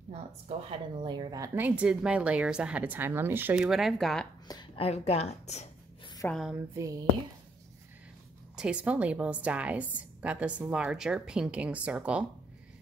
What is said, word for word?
Now let's go ahead and layer that. And I did my layers ahead of time. Let me show you what I've got. I've got from the Tasteful Labels dies, got this larger pinking circle.